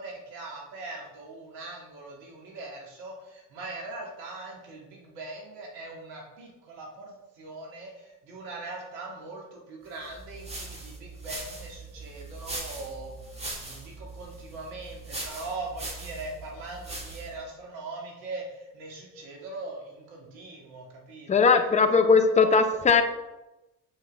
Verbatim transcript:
che ha aperto un angolo di universo, ma in realtà anche il Big Bang è una piccola porzione di una realtà molto più grande, in cui di Big Bang ne succedono, non dico continuamente, però voglio dire, parlando di ere astronomiche, ne succedono in continuo, capito? Però è proprio questo tassello